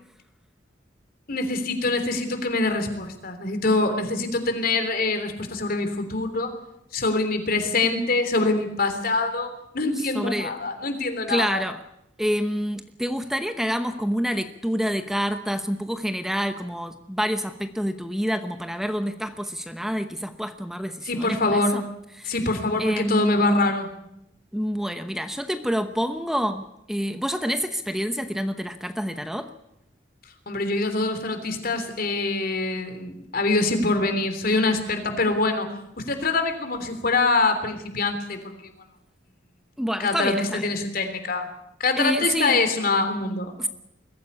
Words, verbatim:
Necesito, necesito que me dé respuestas. Necesito, necesito tener eh, respuestas sobre mi futuro, sobre mi presente, sobre mi pasado. No entiendo sobre... nada. No entiendo nada. Claro. Eh, ¿Te gustaría que hagamos como una lectura de cartas un poco general, como varios aspectos de tu vida, como para ver dónde estás posicionada y quizás puedas tomar decisiones? Sí, por favor. Sí, por favor, porque eh, todo me va raro. Bueno, mira, yo te propongo... Eh, ¿Vos ya tenés experiencia tirándote las cartas de tarot? Hombre, yo he ido a todos los tarotistas, eh, ha habido sí por venir, soy una experta, pero bueno, usted trátame como si fuera principiante, porque bueno, bueno cada tarotista tiene su técnica. Cada tarotista eh, sí. es una, un mundo.